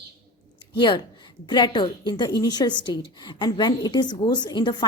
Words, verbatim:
here greater in the initial state, and when it is goes in the